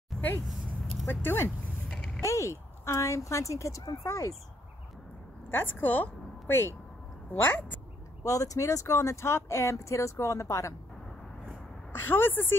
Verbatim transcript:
Hey, what doing? Hey, I'm planting ketchup and fries. That's cool. Wait, what? Well, the tomatoes grow on the top and potatoes grow on the bottom. How is this even?